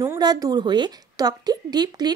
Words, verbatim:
নোংরা দূর হয়ে ত্বকটি ডিপ ক্লিন